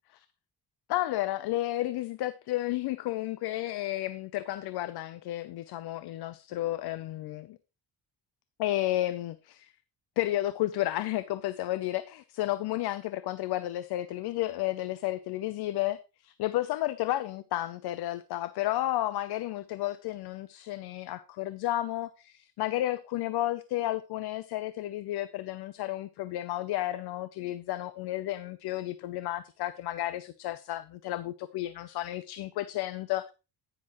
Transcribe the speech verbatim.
Allora, le rivisitazioni comunque, ehm, per quanto riguarda anche, diciamo, il nostro, ehm Ehm, periodo culturale, ecco, possiamo dire. Sono comuni anche per quanto riguarda le serie televisi ehm, delle serie televisive. Le possiamo ritrovare in tante in realtà, però magari molte volte non ce ne accorgiamo. Magari alcune volte alcune serie televisive per denunciare un problema odierno utilizzano un esempio di problematica che magari è successa, te la butto qui, non so, nel cinquecento